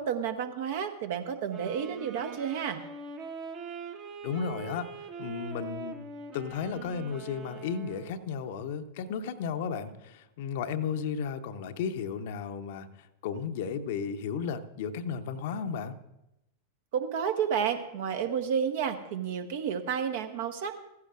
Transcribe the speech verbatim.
Từng nền văn hóa thì bạn có từng để ý đến điều đó chưa ha? Đúng rồi á, mình từng thấy là có emoji mang ý nghĩa khác nhau ở các nước khác nhau á bạn. Ngoài emoji ra còn loại ký hiệu nào mà cũng dễ bị hiểu lệch giữa các nền văn hóa không bạn? Cũng có chứ bạn, ngoài emoji nha thì nhiều ký hiệu tay nè, màu sắc